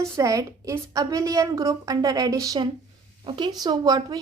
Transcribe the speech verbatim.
Z is abelian group under addition. Okay, so what we